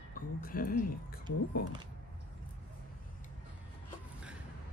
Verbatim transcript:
Okay, cool.